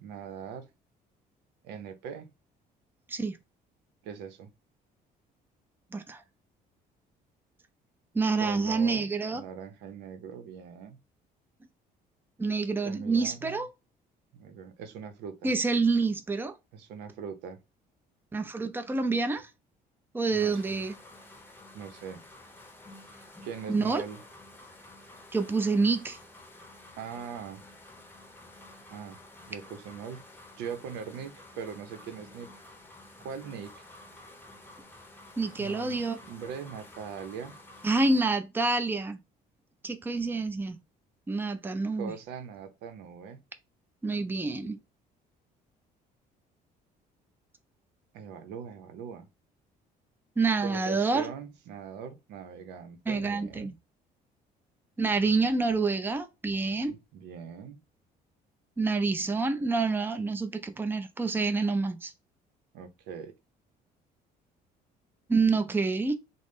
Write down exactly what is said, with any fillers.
Nadar. N P. Sí. ¿Qué es eso? Puerta. Naranja, Color, negro. Naranja y negro, bien. Negro, Comida. níspero. Negro. Es una fruta. ¿Qué es el níspero? Es una fruta. ¿Una fruta colombiana? ¿O de no, dónde? No sé. ¿Quién es? ¿No? Miguel? Yo puse Nick. Ah. Ah, yo puse Nol. Yo iba a poner Nick, pero no sé quién es Nick. ¿Cuál Nick? Nickelodeon. Hombre, Natalia. Ay, Natalia. Qué coincidencia. Nata Nube. Cosa Nata Nube. Muy bien. Evalúa, evalúa. Nadador. Nadador, navegante. Navegante. Bien. Nariño, Noruega. Bien. Bien. Narizón. No, no, no supe qué poner. Puse N nomás. Ok. Ok.